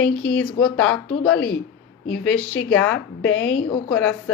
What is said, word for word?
tem que esgotar tudo ali. Investigar bem o coração